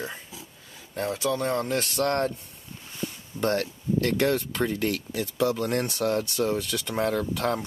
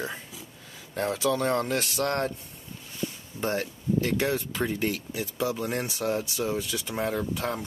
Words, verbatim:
Now it's only on this side, but it goes pretty deep. It's bubbling inside, so it's just a matter of time